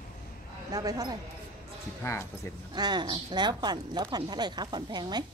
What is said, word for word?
เราไปเท่าไหร่สิบห้าเปอร์เซ็นต์อ่าแล้วผ่อนแล้วผ่อนเท่าไหร่คะผ่อนแพงไหม